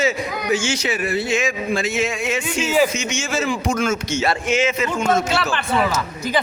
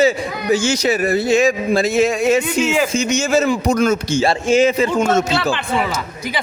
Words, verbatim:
ইসের এ মানে A C B F এর পূর্ণরূপ কি আর এ এফ এর পূর্ণরূপ কি? তো ঠিক আছে।